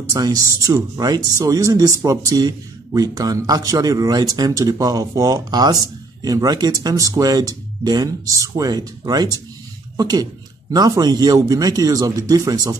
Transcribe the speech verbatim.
times two, right? So using this property, we can actually rewrite m to the power of four as in bracket m squared then squared, right? Okay, now from here we'll be making use of the difference of